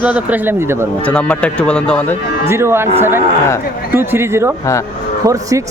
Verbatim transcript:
যোগাযোগ করে আমি দিতে পারবো। আচ্ছা নাম্বারটা একটু বলেন তো আমাদের। জিরো ওয়ান সেভেন হ্যাঁ টু থ্রি জিরো হ্যাঁ ফোর সিক্স